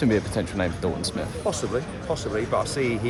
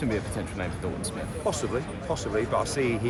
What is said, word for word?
Could be a potential name for Dalton Smith. Possibly, possibly, but I see he